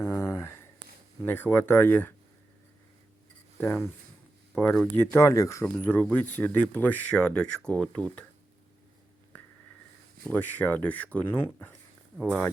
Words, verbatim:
е, не вистачає там пару деталей, щоб зробити сюди площадочку отут. Площадочку. Ну, ладно.